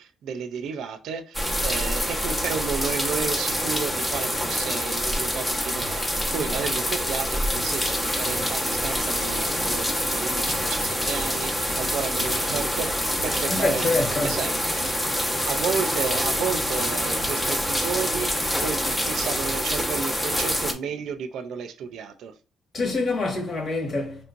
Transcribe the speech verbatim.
delle derivate, eh, e confermo non, non ero sicuro di quale fosse l'ipotesi di nuovo. Poi l'avendo effettuato, nel senso che saremo abbastanza di anni, ancora non mi ricordo perfettamente. A volte, a volte questi episodi ti stanno nel cervello il processo meglio di quando l'hai studiato. Sì, sì, no, ma sicuramente.